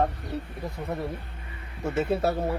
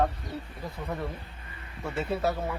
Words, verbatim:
এটা শশা জমি, তো দেখেন তাকে